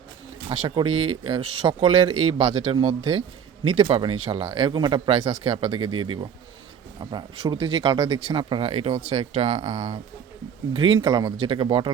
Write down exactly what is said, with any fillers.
আশা করি সকলের এই বাজেটের মধ্যে নিতে পারবেন ইনশাল্লাহ। এরকম একটা প্রাইস আজকে আপনাদেরকে দিয়ে দিব। আপনারা শুরুতে যে কালারটা দেখছেন আপনারা, এটা হচ্ছে একটা গ্রিন কালার মধ্যে, যেটাকে বটল